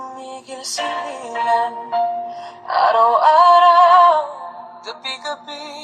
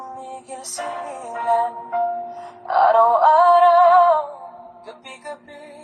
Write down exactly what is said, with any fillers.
Migil silang araw-araw, gabi-gabi.